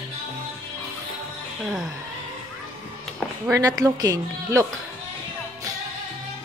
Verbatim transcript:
Uh, we're not looking. Look.